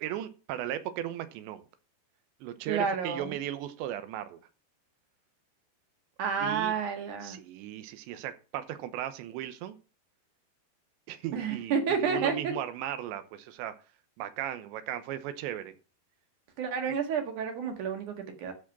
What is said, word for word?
era un, para la época era un maquinón. Lo chévere fue que yo me Claro. di el gusto de armarla. Y ¡Hala! sí, sí, sí, o sea, partes compradas en Wilson y, y uno mismo armarla, pues, o sea, bacán, bacán, fue, fue chévere. Claro, en Y esa época era como que lo único que te queda.